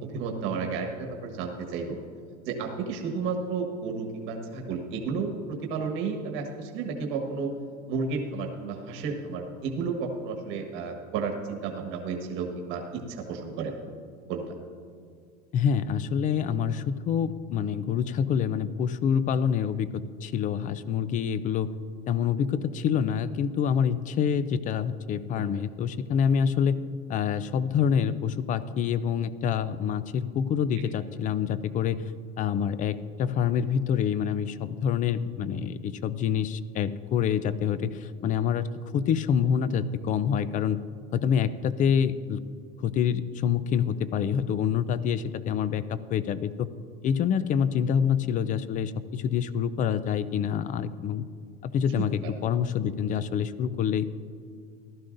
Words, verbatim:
অভিমত দেওয়ার আগে আরেকটা ব্যাপার জানতে চাইব যে, আপনি কি শুধুমাত্র গরু কিংবা ছাগল এগুলো প্রতিপালনেই আ ব্যস্ত ছিলেন? নাকি কখনো মুরগির খামার কিংবা হাঁসের খামার এগুলো কখনো আসলে আ করার চিন্তা-ভাবনা হয়েছিল কিংবা ইচ্ছা পোষণ করেন? কোনটা? হ্যাঁ, আসলে আমার শুধু মানে গরু ছাগলের মানে পশুর পালনের অভিজ্ঞতা ছিল। হাঁস-মুরগি এগুলো তেমন অভিজ্ঞতা ছিল না। কিন্তু আমার ইচ্ছে যেটা হচ্ছে ফার্মে, তো সেখানে আমি আসলে আ সব ধরনের পশু-পাখি এবং একটা মাছের পুকুরও দিতে চাচ্ছিলাম। যাতে করে আ আমার একটা ফার্মের ভিতরেই মানে আমি সব ধরনের মানে এইসব জিনিস এড করে যাতে করে মানে আমার আরকি ক্ষতির সম্ভাবনাটা যাতে কম হয়। কারণ হয়তো আমি একটাতে ল ক্ষতির সম্মুখীন হতে পারি। হয়তো অন্যটা দিয়ে সেটাতে আমার ব্যাকআপ হয়ে যাবে। তো এইজন্য আরকি আমার চিন্তাভাবনা ছিল যে আসলে সবকিছু দিয়ে শুরু করা যায় কিনা? আর এবং আপনি যদি আমাকে একটু সুন্দর পরামর্শ দিতেন যে আসলে শুরু করলেই